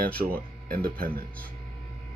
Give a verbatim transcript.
financial independence.